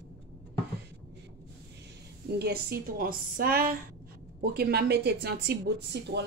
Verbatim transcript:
M'gen citron ça. Pour que m'a mette un petit bout de citron